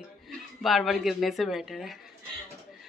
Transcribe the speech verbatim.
बार बार गिरने से बेटर है।